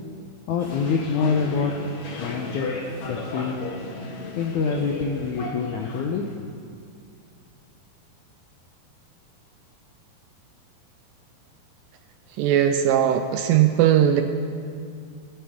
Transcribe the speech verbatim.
Or is it more about mindset that feeds into everything we do naturally? Yes, uh, simple